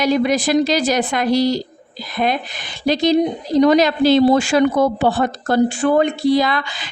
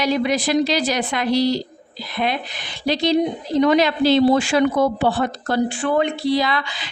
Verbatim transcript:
Celebration के जैसा ही है, लेकिन इन्होंने अपने इमोशन को बहुत कंट्रोल किया।